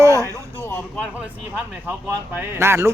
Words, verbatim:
ให้ลุงตู่ออกไปก่อนคนละสี่พันให้เขาก่อนไปนั่นลุง